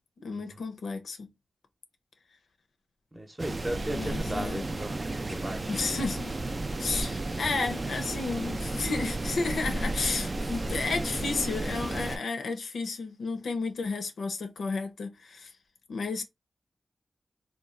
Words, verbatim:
É muito complexo. É isso aí, espero ter te ajudado aí nessa, nessa parte. É, assim. É difícil, é, é, é difícil. Não tem muita resposta correta. Mas